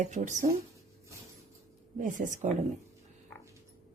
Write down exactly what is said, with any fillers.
Fruits వేసేసుకోవడమే.